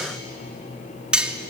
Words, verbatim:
(no speech)